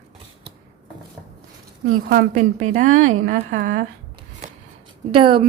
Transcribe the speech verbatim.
มีความเป็นไปได้นะคะเดิม